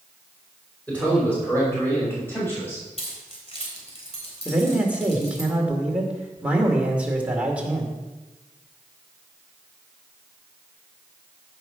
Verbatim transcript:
The tone was peremptory and contemptuous. Does any man say he cannot believe it? My only answer is that I can.